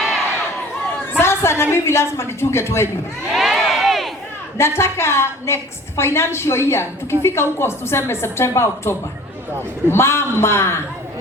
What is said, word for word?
Sasa na mimi lazima nichunge tu wenu. Nataka next financial year tukifika huko tuseme September October, mama